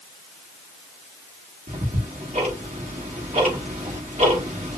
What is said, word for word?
(no speech)